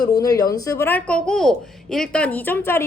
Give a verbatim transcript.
오늘 연습을 할 거고, 일단 이 점짜리